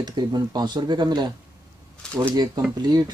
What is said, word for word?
तकरीबन पाँच सौ रुपये का मिला है। और ये कंप्लीट